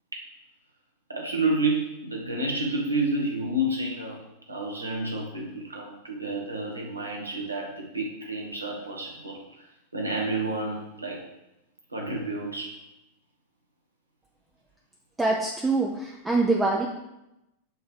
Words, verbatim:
Absolutely. The Ganesh Chaturthi is a huge thing. Uh, thousands of people come together. It reminds you that the big dreams are possible when everyone like contributes. That's true. And Diwali